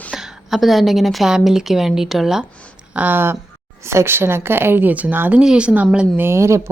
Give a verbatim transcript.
അപ്പോൾ തന്നെ ഇങ്ങനെ ഫാമിലിക്ക് വേണ്ടിയിട്ടുള്ള സെക്ഷനൊക്കെ എഴുതി വെച്ചിരുന്നു. അതിനുശേഷം നമ്മൾ നേരെ